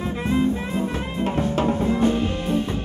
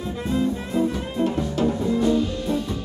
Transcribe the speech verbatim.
(no speech)